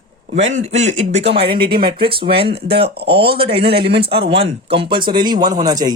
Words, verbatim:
When will it become identity matrix? When the all the diagonal elements are one, compulsorily one होना चाहिए.